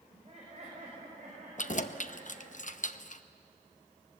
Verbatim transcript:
(no speech)